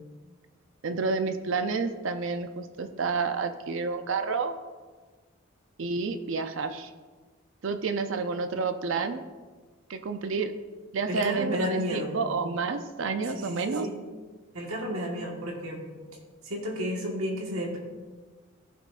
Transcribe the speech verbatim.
Dentro de mis planes también justo está adquirir un carro y viajar. ¿Tú tienes algún otro plan que cumplir, ya El sea carro me dentro da de cinco miedo. o más Sí, años o sí, sí, menos? sí. El carro me da miedo porque siento que es un bien que se